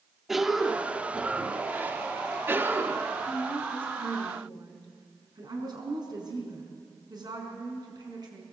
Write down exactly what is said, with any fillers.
I loved his tone of the word, and I was almost a zebra, desiring to penetrate